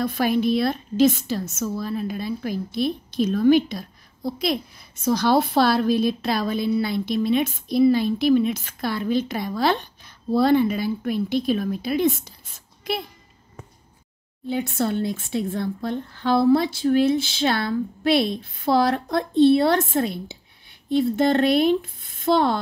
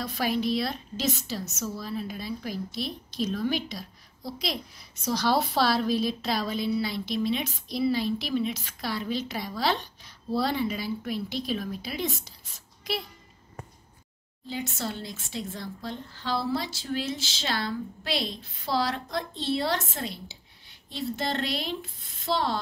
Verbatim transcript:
find here distance, so one hundred twenty kilometer. Okay, so how far will it travel in ninety minutes? In ninety minutes car will travel one hundred twenty kilometer distance. Okay, let's solve next example. How much will Shyam pay for a year's rent? If the rent for